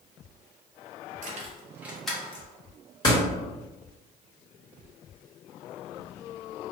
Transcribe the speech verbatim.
(no speech)